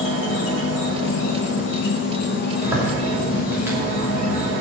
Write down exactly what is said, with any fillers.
(no speech)